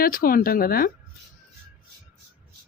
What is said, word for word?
నేర్చుకుంటాం కదా.